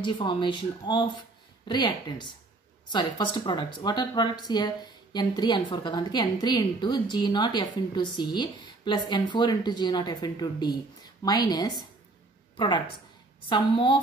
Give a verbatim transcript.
energy formation of reactants. Sorry, first products. What are products here? N three, N four kada. Andike N three into G naught F into C plus N four into G naught F into D minus products. Sum of